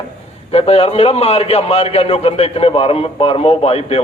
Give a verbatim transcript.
कहता यार मेरा मार गया मार गया जो कहते इतने बार बार भाई